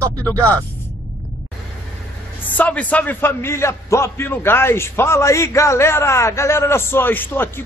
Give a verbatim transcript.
Top no Gás. Salve, salve família Top no Gás. Fala aí, galera. Galera, olha só, estou aqui